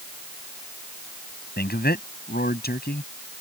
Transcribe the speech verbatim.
Think of it? Roared Turkey.